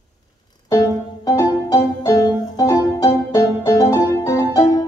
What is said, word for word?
(no speech)